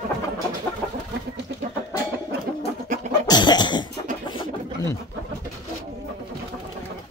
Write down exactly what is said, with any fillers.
mm.